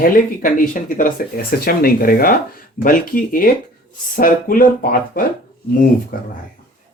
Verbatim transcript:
पहले की कंडीशन की तरह से एसएचएम नहीं करेगा, बल्कि एक सर्कुलर पाथ पर मूव कर रहा है।